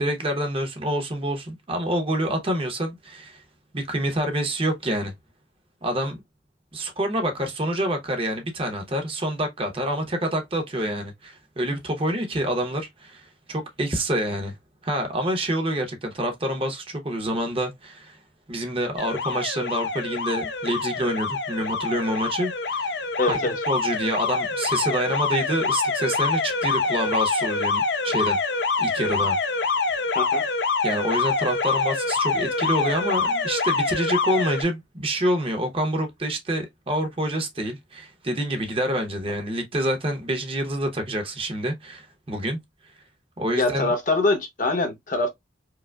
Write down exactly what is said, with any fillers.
Direklerden dönsün, o olsun, bu olsun. Ama o golü atamıyorsan bir kıymet harbiyesi yok yani. Adam skoruna bakar, sonuca bakar yani. Bir tane atar, son dakika atar ama tek atakta atıyor yani. Öyle bir top oynuyor ki adamlar çok ekstra yani. Ha ama şey oluyor gerçekten, taraftarın baskısı çok oluyor. Zamanında bizim de Avrupa maçlarında, Avrupa Ligi'nde Leipzig'le oynuyorduk. Bilmiyorum, hatırlıyorum o maçı. Evet, evet. Futbolcuydu ya. Adam sesi dayanamadıydı. Islık seslerine çıktıydı, kulağım rahatsız oluyor şeyden. İlk yarıda. Yani o yüzden taraftarın baskısı çok etkili oluyor ama işte bitirecek olmayınca bir şey olmuyor. Okan Buruk da işte Avrupa hocası değil. Dediğin gibi gider bence de yani. Ligde zaten beşinci yıldızı da takacaksın şimdi. Bugün. O Ya yüzden taraftar da aynen taraf